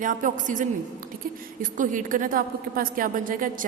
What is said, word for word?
यहाँ पे ऑक्सीजन नहीं, ठीक है। इसको हीट करना है तो आपके पास क्या बन जाएगा,